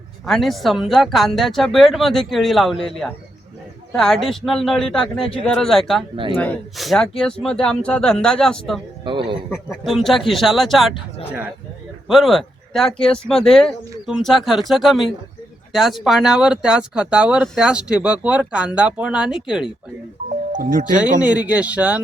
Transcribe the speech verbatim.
आणि समजा कांद्याच्या बेडमध्ये केळी लावलेली आहे तर ऍडिशनल नळी टाकण्याची गरज आहे का? नाही. ह्या केसमध्ये आमचा धंदा जास्त, तुमच्या खिशाला चाट, बरोबर. त्या केसमध्ये तुमचा खर्च कमी, त्याच पाण्यावर, त्याच खतावर, त्याच ठिबकवर कांदा पण आणि केळी पण. जैन इरिगेशन